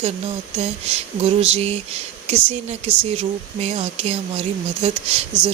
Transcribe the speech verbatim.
करना होता है, गुरुजी किसी न किसी रूप में आके हमारी मदद ज़रूर